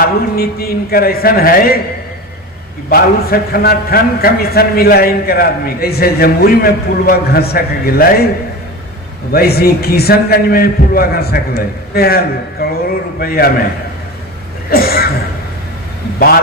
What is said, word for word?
बालू नीति इनकर ऐसा है कि बालू से ठना ठन कमीशन मिला है इनकर आदमी। जैसे जमुई में पुलवा घसक गिलाई वैसे किशनगंज में पुलवा घसक गए करोड़ों रुपया में।